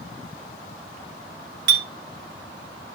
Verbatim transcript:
(no speech)